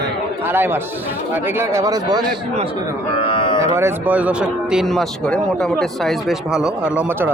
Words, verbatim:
আড়াই মাস। আর এগুলোর এভারেজ বয়স তিন মাস করে। এভারেজ বয়স দর্শক তিন মাস করে। মোটামুটি সাইজ বেশ ভালো আর লম্বা চড়া।